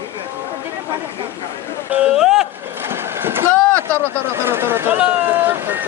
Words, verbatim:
Taruh, taruh, taruh, taruh, taruh.